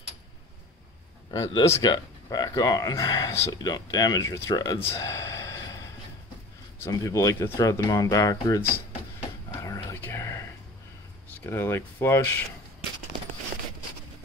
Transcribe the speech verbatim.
Thread this guy back on so you don't damage your threads. Some people like to thread them on backwards. I don't really care. Just gotta like flush.